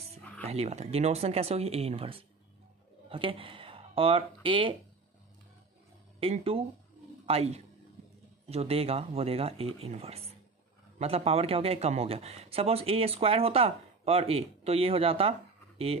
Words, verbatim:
पहली बात है डिनोशन कैसे होगी, ए इनवर्स, ओके, और ए इंटू आई जो देगा वो देगा ए इनवर्स, मतलब पावर क्या हो गया, कम हो गया। सपोज ए स्क्वायर होता और ए, तो ये हो जाता ए